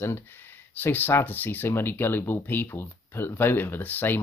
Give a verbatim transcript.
And so sad to see so many gullible people voting for the same